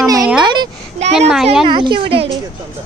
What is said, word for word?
ഞാൻ മായാൻ